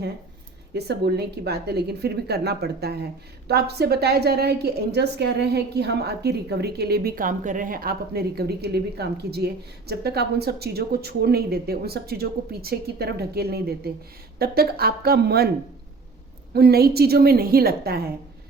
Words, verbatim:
हैं, ये सब बोलने की बात है, लेकिन फिर भी करना पड़ता है। तो आपसे बताया जा रहा है कि एंजल्स कह रहे हैं कि हम आपकी रिकवरी के लिए भी काम कर रहे हैं, आप अपने रिकवरी के लिए भी काम कीजिए। जब तक आप उन सब चीज़ों को छोड़ नहीं देते, उन सब चीज़ों को पीछे की तरफ ढकेल नहीं देते, तब तक आपका मन उन नई चीज़ों में नहीं लगता है।